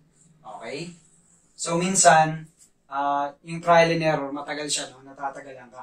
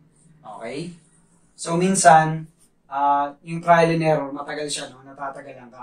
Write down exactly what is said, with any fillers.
Okay? So, minsan, uh, yung trial and error, matagal siya, no? Natatagalan ka.